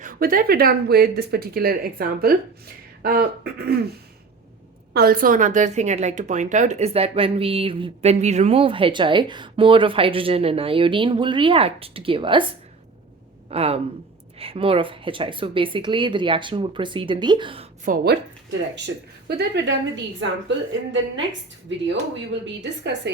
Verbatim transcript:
With that, we're done with this particular example. Uh, Also, another thing I'd like to point out is that when we when we remove H I, more of hydrogen and iodine will react to give us um, more of H I. So basically, the reaction would proceed in the forward direction. With that, we're done with the example. In the next video, we will be discussing